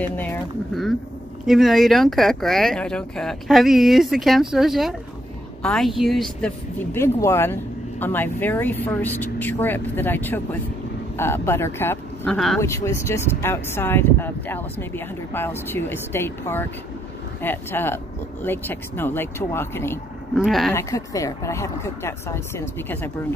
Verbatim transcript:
in there. Mm-hmm. Even though you don't cook, right? No, I don't cook. Have you used the Kemp stores yet? I used the, the big one on my very first trip that I took with uh, Buttercup, uh-huh. which was just outside of Dallas, maybe a hundred miles to a state park at uh, Lake Tex, no, Lake Tawakoni. Okay. And I cooked there, but I haven't cooked outside since because I burned